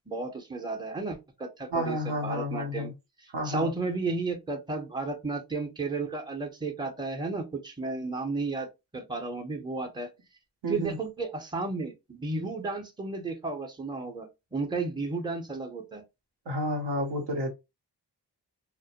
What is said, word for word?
बहुत उसमें ज्यादा है ना, कथक हाँ और ये हाँ सब हाँ हाँ हाँ हाँ। भरतनाट्यम। हाँ हाँ। साउथ में भी यही है, कथक भरतनाट्यम, केरल का अलग से एक आता है ना कुछ, मैं नाम नहीं याद कर पा रहा हूँ अभी, वो आता है। हम्म फिर हम्म। देखोगे असम में बिहू डांस, तुमने देखा होगा सुना होगा, उनका एक बिहू डांस अलग होता है। हाँ हाँ वो तो रहता।